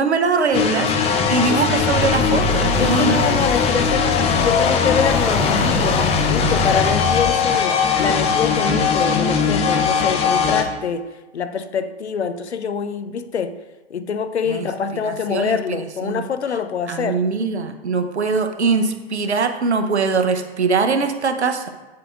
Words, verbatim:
Dame las reglas y dibuja sobre la foto. Yo tengo que verlo para meterse la el contraste, la perspectiva. Entonces yo voy, ¿viste? Y tengo que ir, capaz tengo que moverlo. Con una foto no lo puedo hacer. Amiga, no puedo inspirar, no puedo respirar en esta casa.